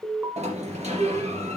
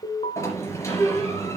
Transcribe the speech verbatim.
(no speech)